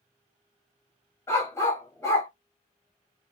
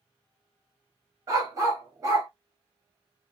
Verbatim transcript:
(no speech)